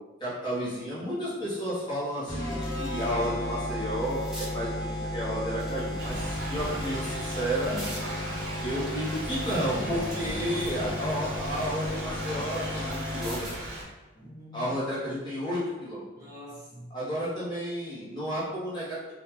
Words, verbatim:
Capital vizinha, muitas pessoas falam assim que a aula de Maceió é mais bonita que a aula de Aracaju, mas de uma opinião sincera, eu digo que não, porque a, a, a aula de Maceió é quilômetros, a aula de Aracaju tem oito quilômetros. Nossa. Agora também não há como negar que